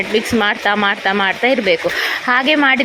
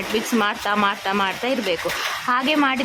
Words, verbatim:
Netflix ಮಾಡ್ತಾ ಮಾಡ್ತಾ ಮಾಡ್ತಾ ಇರಬೇಕು. ಹಾಗೆ ಮಾಡಿ